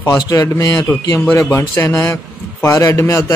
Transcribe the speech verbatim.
Fast red में है, तुर्की amber है, बंट सेना है। फायर रेड में आता